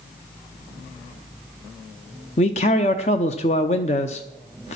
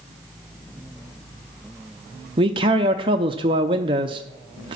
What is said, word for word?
We carry our troubles to our windows.